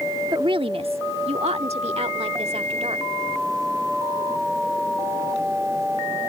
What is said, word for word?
But really, miss, you oughtn't to be out like this after dark.